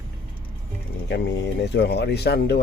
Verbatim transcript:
นี่ก็มีในส่วนของออดิชั่นด้วย